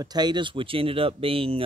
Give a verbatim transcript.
potatoes, which ended up being